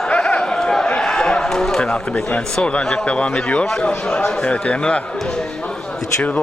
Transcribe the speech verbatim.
Penaltı beklentisi oradan ancak devam ediyor. Evet Emrah içeri doğru